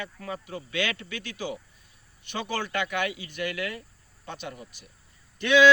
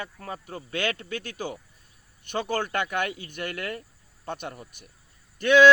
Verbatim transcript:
একমাত্র ব্যাট ব্যতীত সকল টাকায় ইসরায়েলে পাচার হচ্ছে।